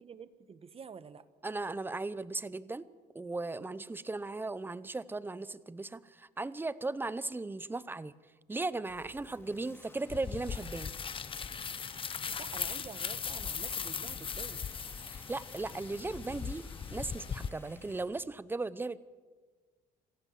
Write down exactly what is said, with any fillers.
قولي لي انت بتلبسيها ولا لا؟ انا انا عادي بلبسها جدا، وما عنديش مشكله معاها، وما عنديش اعتراض مع الناس اللي بتلبسها. عندي اعتراض مع الناس اللي مش موافقه عليها. ليه يا جماعه؟ احنا محجبين، فكده كده رجلينا مش هتبان. لا انا عندي اعتراض بقى مع الناس اللي رجلها بتبين. لا لا، اللي رجليها بتبان دي ناس مش محجبه، لكن لو ناس محجبه رجليها